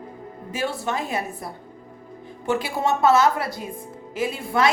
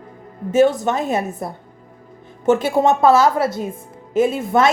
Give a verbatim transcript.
Deus vai realizar. Porque como a palavra diz, Ele vai